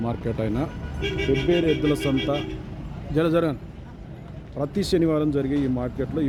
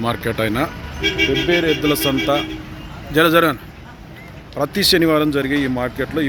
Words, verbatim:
market అయినా పెబ్బేరు ఎద్దుల సంత జర జరగని ప్రతి శనివారం జరిగే ఈ మార్కెట్లో